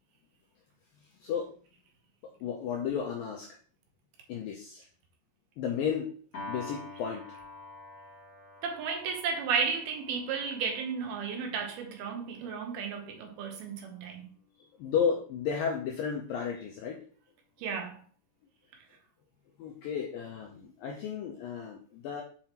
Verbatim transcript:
So, wh- what do you wanna ask in this? The main basic point. The point is that why do you think people get in, uh, you know, touch with wrong, pe- wrong kind of pe- of person sometime? Though they have different priorities, right? Yeah. Okay, um, I think uh, the